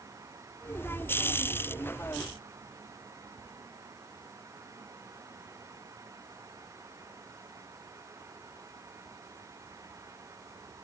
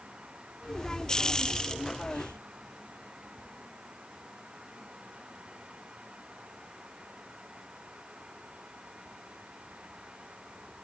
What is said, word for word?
(no speech)